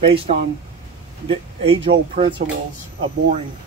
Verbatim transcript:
based on the age-old principles of mooring.